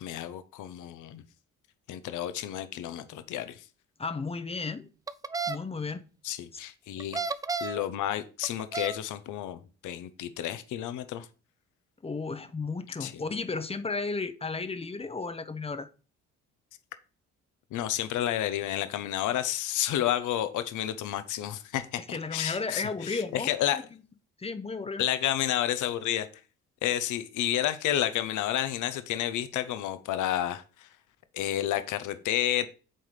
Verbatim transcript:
Me hago como entre ocho y nueve kilómetros diarios. Ah, muy bien. Muy, muy bien. Sí. Y lo máximo que he hecho son como veintitrés kilómetros. Uh, es mucho. Sí. Oye, pero siempre al aire, al aire libre o en la caminadora. No, siempre al aire libre. En la caminadora solo hago ocho minutos máximo. Es que en la caminadora es aburrido, Es que ¿no? la, Sí, es muy aburrido. la caminadora es aburrida. Eh, sí, y vieras que la caminadora del gimnasio tiene vista como para eh, la carretera,